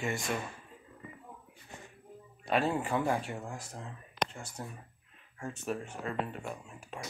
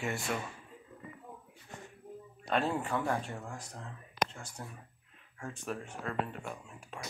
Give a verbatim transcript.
Okay, so I didn't come back here last time. Justin Hertzler's Urban Development Department.